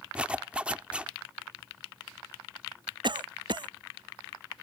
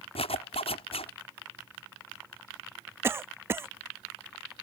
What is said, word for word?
(no speech)